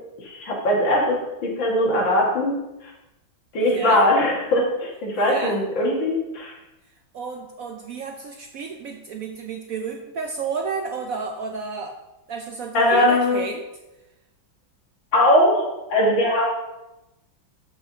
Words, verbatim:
Ich habe als erstes die Person erraten, die ich ja. war. Ich weiß ja. nicht, irgendwie. Und, und wie habt ihr es gespielt? Mit, mit, mit berühmten Personen oder, oder also so, die ähm, jeder kennt? Auch, also wir haben